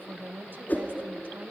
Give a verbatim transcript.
Gracias.